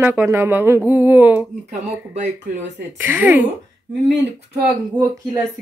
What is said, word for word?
nako na manguo. Nikaamua kubuy closet. Mimi ni kutoa nguo kila siku.